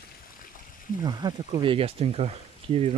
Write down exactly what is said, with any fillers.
Ja, hát akkor végeztünk a Kiriron